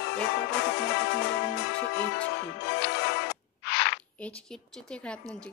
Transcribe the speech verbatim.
এরপর কথা আপনার প্রথমে যাবেন হচ্ছে এইচ কিউ। এইচ কিউটিতে এখানে আপনার যে